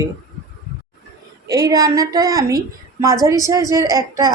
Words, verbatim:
এই রান্নাটায় আমি মাঝারি সাইজের একটা